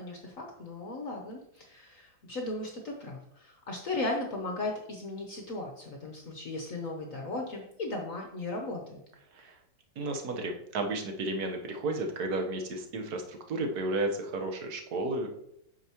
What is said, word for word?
Конечно, факт, но ладно. Вообще думаю, что ты прав. А что реально помогает изменить ситуацию в этом случае, если новые дороги и дома не работают? Но смотри, обычно перемены приходят, когда вместе с инфраструктурой появляются хорошие школы,